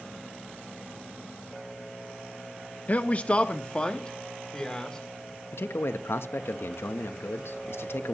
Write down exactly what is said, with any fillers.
Can't we stop and fight? He asked. To take away the prospect of the enjoyment of goods is to take away